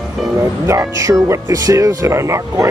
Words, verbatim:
I'm not sure what this is, and I'm not going